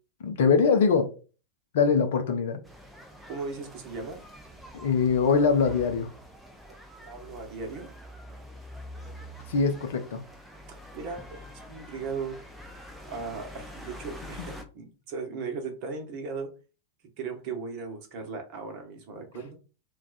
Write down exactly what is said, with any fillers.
Deberías, digo, darle la oportunidad. ¿Cómo dices que se llama? Eh, hoy la hablo a diario. ¿Hablo a diario? Sí, es correcto. Mira, estoy intrigado. Ah, de hecho, ¿sabes? Me dejaste tan intrigado que creo que voy a ir a buscarla ahora mismo, ¿de acuerdo?